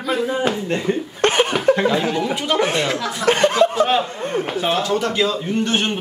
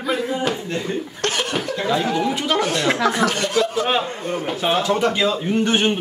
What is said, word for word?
빨리 야 이거 너무 쪼잔한다 야. 자 저부터 할게요. 윤두준